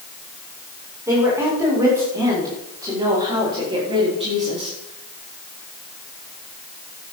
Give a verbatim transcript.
They were at their wits' end to know how to get rid of Jesus.